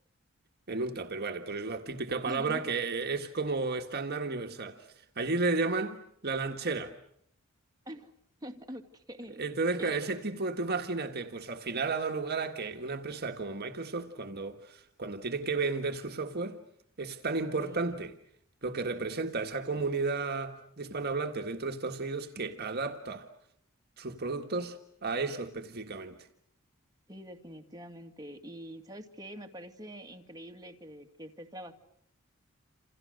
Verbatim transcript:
En un tupper, vale, pues es la típica palabra que es como estándar universal. Allí le llaman la lanchera. Ok. Entonces, claro, ese tipo de, tú imagínate, pues al final ha dado lugar a que una empresa como Microsoft, cuando, cuando tiene que vender su software, es tan importante lo que representa esa comunidad de hispanohablantes dentro de Estados Unidos que adapta sus productos a eso específicamente. Sí, definitivamente. Y ¿sabes qué? Me parece increíble que, que estés trabajando